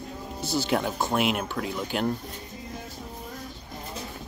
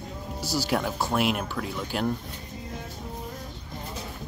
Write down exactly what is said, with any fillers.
This is kind of clean and pretty looking.